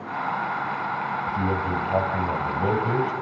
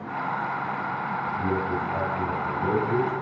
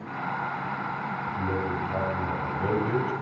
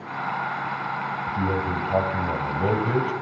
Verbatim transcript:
See what they're talking about the voltage.